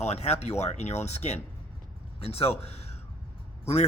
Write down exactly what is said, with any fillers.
how unhappy you are in your own skin. And so when we